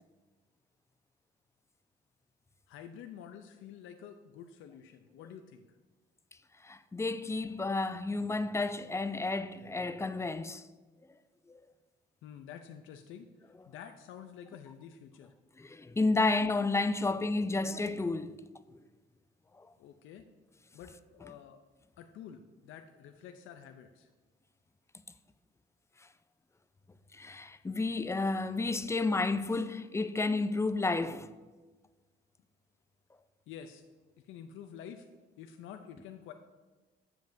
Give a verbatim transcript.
Hybrid models feel like a good solution. What do you think? They keep uh, human touch and add uh, convenience. Hmm, that's interesting. That sounds like a healthy future. In the end, online shopping is just a tool. Okay, but uh, a tool that reflects our habits. We uh, we stay mindful. It can improve life. Yes, it can improve life. If not, it can qui-